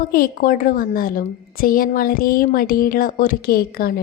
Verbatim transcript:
cake order വന്നാലും ചെയ്യാൻ വളരെ മടിയുള്ള ഒരു കേക്കാണ്